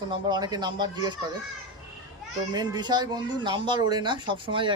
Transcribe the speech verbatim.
নম্বর অনেকে নাম্বার জিজ্ঞেস করে। তো মেন বিষয় বন্ধু নাম্বার ওড়ে না, সবসময়